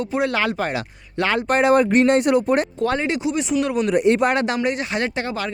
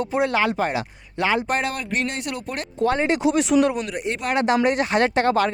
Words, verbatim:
উপরে লাল পায়রা, লাল পায়রা আবার গ্রিন আইসের ওপরে, কোয়ালিটি খুবই সুন্দর বন্ধুরা। এই পায়রার দাম লেগেছে হাজার টাকা।